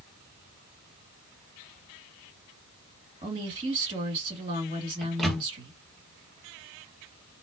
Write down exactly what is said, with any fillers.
Only a few stores stood along what is now Main Street.